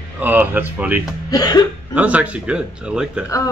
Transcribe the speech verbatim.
Oh, that's funny. That was actually good. I like that. Oh.